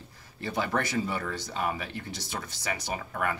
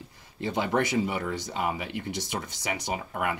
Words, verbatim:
You have vibration motors um, that you can just sort of sense on around